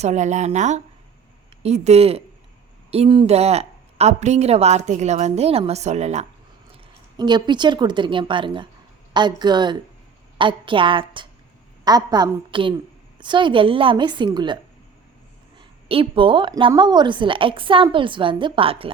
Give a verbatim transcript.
சொல்லலாம்னா இது, இந்த அப்படிங்கிற வார்த்தைகளை வந்து நம்ம சொல்லலாம். இங்கே பிக்சர் கொடுத்துருக்கேன் பாருங்கள். A girl, a gate, a pumpkin. So இது எல்லாமே சிங்குலர். இப்போது நம்ம ஒரு சில எக்ஸாம்பிள்ஸ் வந்து பார்க்கலாம்.